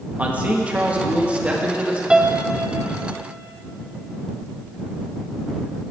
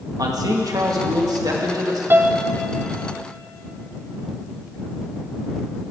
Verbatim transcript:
On seeing Charles Gould step into the